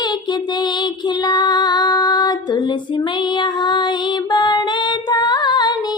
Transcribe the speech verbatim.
के देखला तुलसी मैया हाय बड़े दानी।